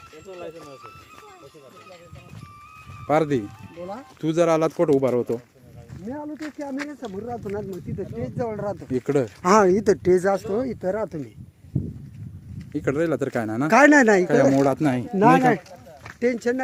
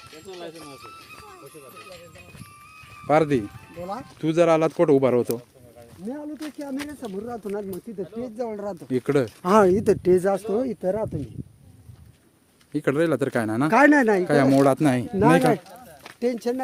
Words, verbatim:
पारधी तू जर आलात कुठं उभा राहतो? मी आलो तो कॅमेरा समोर राहतो ना, मग तिथं टेज जवळ राहतो. इकडं हा इथं टेज असतो, इथं राहतो मी. इकडे राहिला तर काय ना काय नाही नाही मोडात नाही टेन्शन.